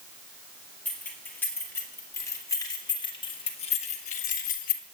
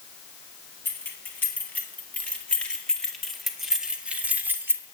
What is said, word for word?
(no speech)